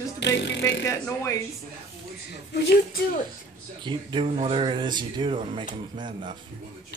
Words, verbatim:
Just to make me make that noise. Would you do it? Keep doing whatever it is you do to make him mad enough.